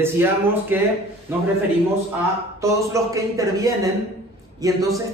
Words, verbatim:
Decíamos que nos referimos a todos los que intervienen y entonces